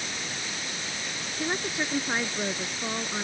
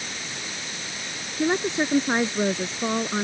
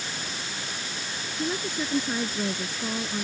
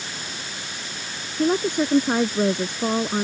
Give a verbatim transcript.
He let the circumcised roses fall on